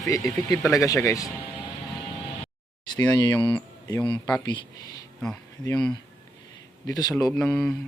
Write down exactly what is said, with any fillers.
Effective talaga siya, guys. Tingnan nyo yung yung puppy. Oh, ito yung dito sa loob ng